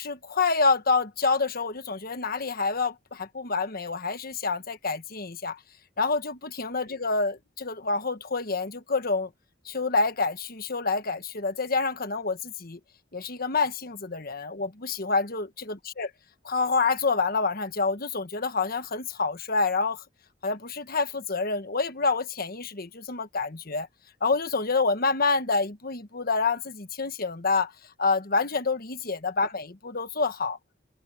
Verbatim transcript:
是快要到交的时候，我就总觉得哪里还要还不完美，我还是想再改进一下，然后就不停地这个这个往后拖延，就各种修来改去修来改去的。再加上可能我自己也是一个慢性子的人，我不喜欢就这个事哗哗哗做完了往上交，我就总觉得好像很草率，然后很好像不是太负责任，我也不知道我潜意识里就这么感觉。然后我就总觉得我慢慢地一步一步地让自己清醒地，呃，完全都理解地把每一步都做好。